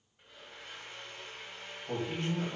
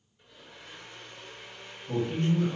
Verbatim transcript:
O que